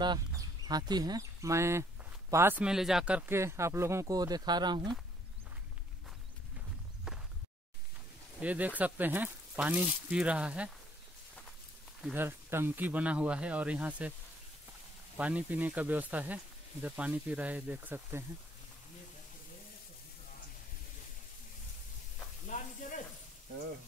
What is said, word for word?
हाथी है, मैं पास में ले जाकर के आप लोगों को दिखा रहा हूँ। ये देख सकते हैं पानी पी रहा है, इधर टंकी बना हुआ है और यहाँ से पानी पीने का व्यवस्था है। इधर पानी पी रहा है, देख सकते हैं।